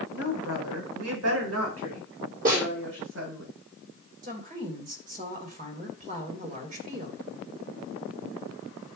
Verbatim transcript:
No, brother, we had better not drink, said Alyosha suddenly. Some cranes saw a farmer plowing a large field.